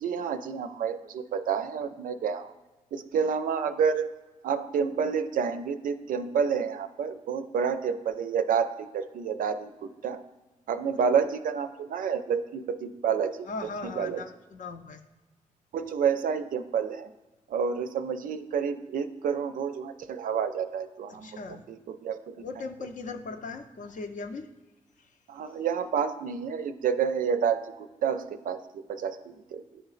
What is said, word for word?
जी हाँ, जी हाँ, मैं मुझे पता है और मैं गया हूँ। इसके अलावा अगर आप टेम्पल लेक जाएंगे तो एक टेम्पल है यहाँ पर, बहुत बड़ा टेम्पल है, यदाद्रि करके, यदाद्रि गुट्टा। आपने बालाजी का नाम सुना है? लक्ष्मीपति बालाजी, हाँ हाँ लक्ष्मी हाँ, नाम बालाजी, सुना हूँ मैं। कुछ वैसा ही टेम्पल है। और समझिए करीब एक करोड़ रोज वहाँ चढ़ावा आ जाता है, तो वहाँ अच्छा, मूर्ति को भी आपको वो टेम्पल दिखाएंगे। किधर पड़ता है, कौन से एरिया में? हाँ, यहाँ पास नहीं है, एक जगह है यदाद्रि गुट्टा, उसके पास से पचास किलोमीटर दूर।